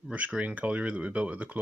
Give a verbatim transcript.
Rush Green colliery that we built at the club.